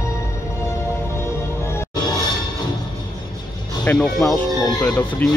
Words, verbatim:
En nogmaals, want uh, dat verdien je